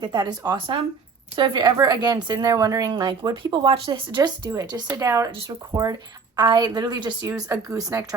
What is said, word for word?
that that is awesome. So if you're ever, again, sitting there wondering, like, would people watch this? Just do it. Just sit down, just record. I literally just use a gooseneck